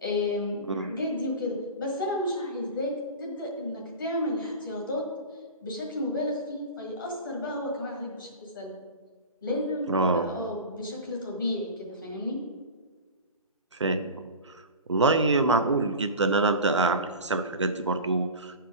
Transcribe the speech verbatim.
آمم، إمم. الحاجات دي وكده، بس أنا مش عايزاك تبدأ إنك تعمل احتياطات بشكل مُبالغ فيه، فيأثّر بقى هو كمان عليك بشكل سلبي، لازم تبدأ آه. آه، بشكل طبيعي كده، فاهمني؟ فاهم آه. والله معقول جدًا إن أنا أبدأ أعمل حساب الحاجات دي برضه،